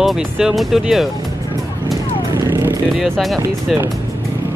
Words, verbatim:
Oh, bisa motor dia. Motor dia sangat bisa.